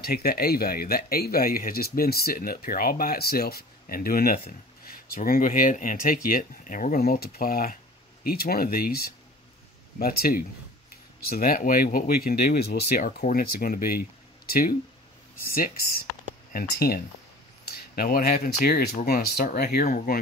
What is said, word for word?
take that A value. That A value has just been sitting up here all by itself and doing nothing. So we're going to go ahead and take it, and we're going to multiply each one of these by two. So that way what we can do is we'll see our coordinates are going to be two, six, and ten. Now what happens here is we're going to start right here, and we're going to